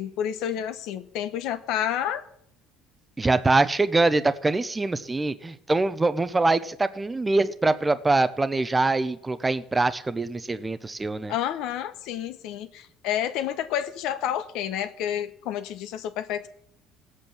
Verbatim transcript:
Por isso eu já, assim, o tempo já tá... Já tá chegando, já tá ficando em cima, assim. Então, vamos falar aí que você tá com um mês pra, pra, pra planejar e colocar em prática mesmo esse evento seu, né? Aham, uhum, sim, sim. É, tem muita coisa que já tá ok, né? Porque, como eu te disse, eu sou perfeccionista.